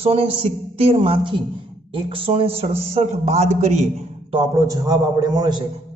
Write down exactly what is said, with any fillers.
એકસો ને સિત્તેર માંથી એકસો ને સડસઠ બાદ કરીએ તો આપણો જવાબ આપણે મળે છે